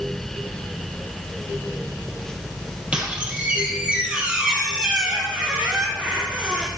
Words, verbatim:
(no speech)